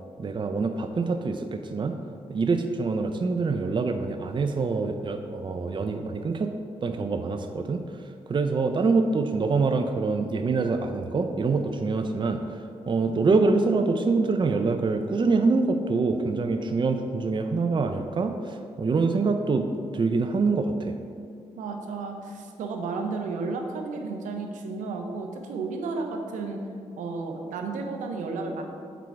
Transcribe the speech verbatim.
내가 워낙 바쁜 탓도 있었겠지만 일에 집중하느라 친구들이랑 연락을 많이 안 해서 연, 어, 연이 많이 끊겼던 경우가 많았었거든. 그래서 다른 것도 좀 너가 말한 그런 예민하지 않은 거 이런 것도 중요하지만 어, 노력을 해서라도 친구들이랑 연락을 꾸준히 하는 것도 굉장히 중요한 부분 중에 하나가 아닐까? 어, 이런 생각도 들긴 하는 것 같아. 맞아. 너가 말한 대로 연락하는 게 굉장히 중요하고 특히 우리나라 같은 어, 남들보다는 연락을 막